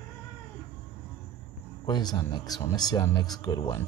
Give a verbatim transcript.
Where's our next one? Let's see our next good one.